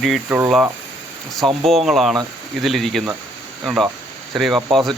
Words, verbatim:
വേണ്ടിയിട്ടുള്ള സംഭവങ്ങളാണ് ഇതിലിരിക്കുന്നത്. കണ്ടോ, ചെറിയ കപ്പാസിറ്റി